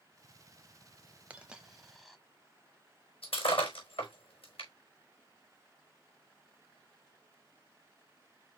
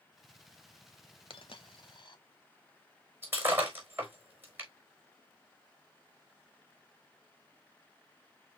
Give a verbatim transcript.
(no speech)